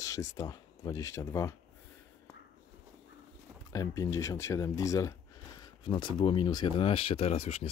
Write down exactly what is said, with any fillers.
trzysta dwadzieścia dwa M pięćdziesiąt siedem diesel. W nocy było minus jedenaście, teraz już nie